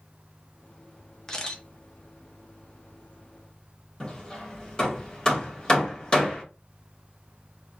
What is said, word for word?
(no speech)